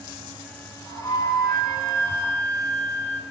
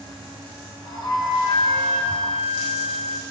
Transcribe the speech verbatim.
(no speech)